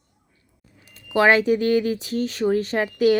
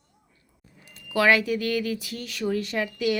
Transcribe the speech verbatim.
কড়াইতে দিয়ে দিচ্ছি সরিষার তেল।